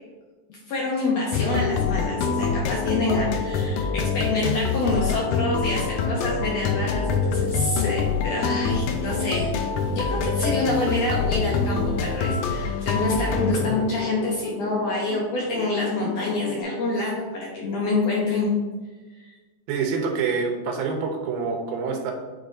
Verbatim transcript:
Fueron invasión a las malas, o sea, capaz vienen a experimentar con nosotros y hacer cosas medias raras, entonces, eh, pero, ay, no sé, yo creo que sería una buena idea huir al campo tal vez, o sea, no estar donde está mucha gente, sino ahí oculten en las montañas, en algún lado, para que no me encuentren. Sí, siento que pasaría un poco como, como esta.